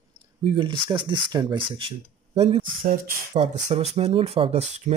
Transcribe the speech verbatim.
We will discuss this standby section. When we search for the service manual for the schematic